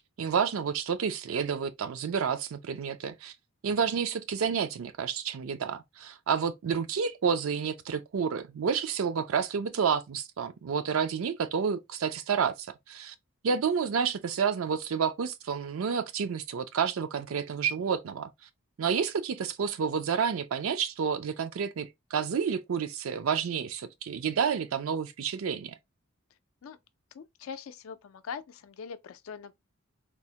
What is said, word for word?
Им важно вот что-то исследовать, там, забираться на предметы. Им важнее все-таки занятия, мне кажется, чем еда. А вот другие козы и некоторые куры больше всего как раз любят лакомство. Вот и ради них готовы, кстати, стараться. Я думаю, знаешь, это связано вот с любопытством, ну и активностью вот каждого конкретного животного. Ну а есть какие-то способы вот заранее понять, что для конкретной козы или курицы важнее все-таки еда или там новые впечатления? Ну, тут чаще всего помогает на самом деле простое